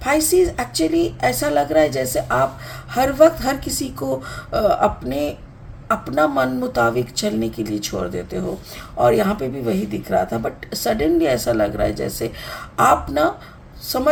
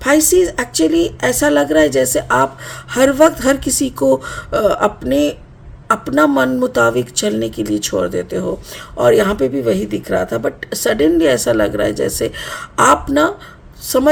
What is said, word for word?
Pisces actually ऐसा लग रहा है जैसे आप हर वक्त हर किसी को अपने अपना मन मुताबिक चलने के लिए छोड़ देते हो, और यहाँ पे भी वही दिख रहा था। बट सडनली ऐसा लग रहा है जैसे आप ना समझ